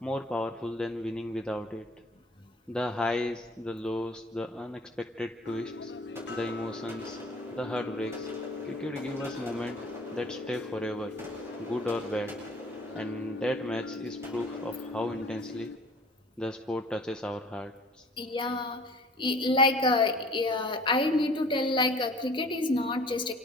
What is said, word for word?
more powerful than winning without it. The highs, the lows, the unexpected twists, the emotions, the heartbreaks. Cricket gives us moments that stay forever, good or bad. And that match is proof of how intensely the sport touches our hearts. Yeah, i- like uh, yeah, I need to tell like uh, cricket is not just a